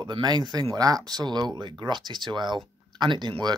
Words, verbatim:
But the main thing was absolutely grotty to hell, and it didn't work